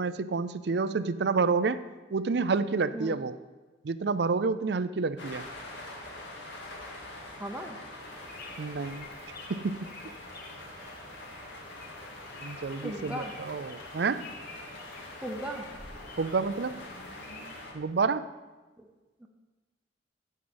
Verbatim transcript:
ऐसी कौन सी चीज है उसे जितना भरोगे उतनी हल्की लगती है, वो जितना भरोगे उतनी हल्की लगती है। हवा? नहीं। जल्दी से बताओ। हैं? फुग्गा। फुग्गा मतलब गुब्बारा?